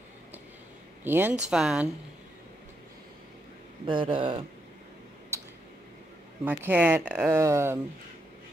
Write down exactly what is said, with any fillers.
The end's fine, but uh, my cat um,